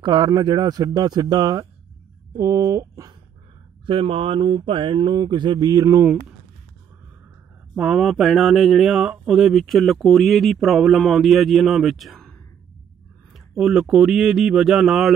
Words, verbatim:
ਕਾਰਨ ਜਿਹੜਾ ਸਿੱਧਾ ਸਿੱਧਾ ਉਹ ਕਿਸੇ ਮਾਂ ਨੂੰ, ਭੈਣ ਨੂੰ, ਕਿਸੇ ਵੀਰ ਨੂੰ, ਮਾਵਾਂ ਭੈਣਾਂ ਨੇ ਜਿਹੜੀਆਂ ਉਹਦੇ ਵਿੱਚ ਲਕੋਰੀਏ ਦੀ ਪ੍ਰੋਬਲਮ ਆਉਂਦੀ ਹੈ ਜੀ ਇਹਨਾਂ ਵਿੱਚ, ਉਹ ਲਕੋਰੀਏ ਦੀ ਵਜ੍ਹਾ ਨਾਲ